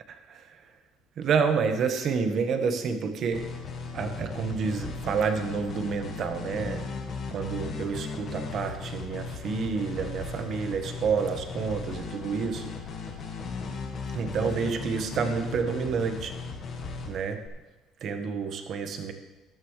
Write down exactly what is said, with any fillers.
Não, mas assim, vendo assim, porque é como diz, falar de novo do mental, né? Quando eu escuto a parte minha filha, minha família, a escola, as contas e tudo isso, então eu vejo que isso está muito predominante, né? Tendo os conhecimentos.